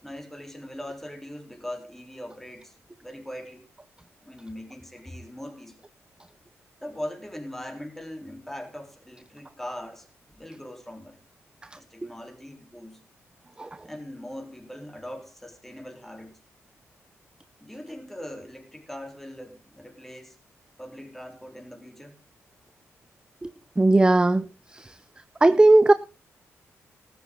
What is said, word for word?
Noise pollution will also reduce because E V operates very quietly, I mean, making cities more peaceful. The positive environmental impact of electric cars will grow stronger as technology improves and more people adopt sustainable habits. Do you think uh, electric cars will uh, replace public transport in the future? Yeah, I think